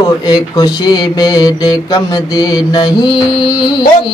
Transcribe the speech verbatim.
एक खुशी बेड कम दी नहीं।